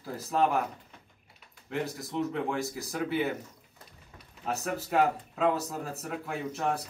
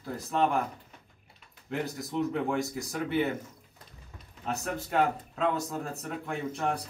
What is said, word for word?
To je slava Verske službe Vojske Srbije, a Srpska pravoslavna crkva je u čast